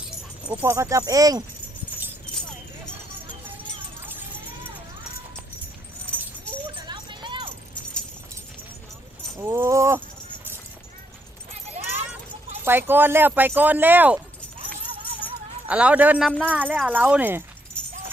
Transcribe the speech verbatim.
โอ้พ่อเขาจับเองโอ้ไปก่อนแล้วไปก่อนแล้วเราเดินนำหน้าแล้วเราเนี่ย